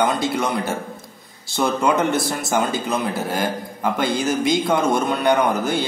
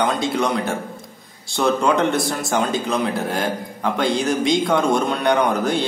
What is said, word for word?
seventy kilometer. So total distance seventy kilometer. அப்ப இது B car ஒரு மணி நேரம் வருது.